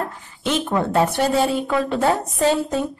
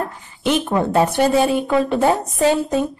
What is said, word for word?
equal. That's why they are equal to the same thing.